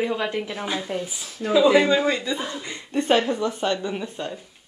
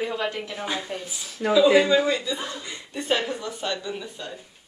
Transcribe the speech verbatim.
I hope that didn't get on my face. No, it didn't. Wait, wait, wait. This, this side has less side than this side.